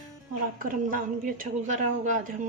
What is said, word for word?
और आपका रमज़ान भी अच्छा गुजरा होगा। आज हम